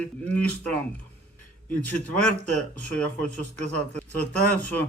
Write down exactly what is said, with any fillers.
ніж Трамп. І четверте, що я хочу сказати, це те, що